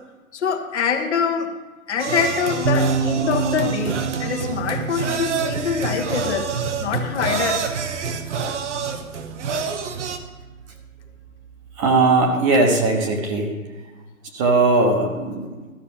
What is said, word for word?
So and um, and at uh, the end of the day, and a smartphone is make the life easier, not harder. Uh, yes, exactly. So